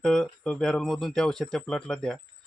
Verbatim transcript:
बॅरलमधून ते औषध त्या प्लॉटला द्या.